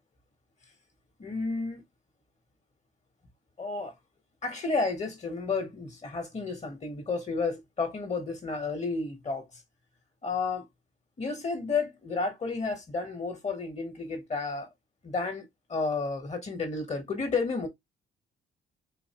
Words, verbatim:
Mm, oh, actually, I just remembered asking you something because we were talking about this in our early talks. Um, you said that Virat Kohli has done more for the Indian cricket uh, than uh, Sachin Tendulkar. Could you tell me more?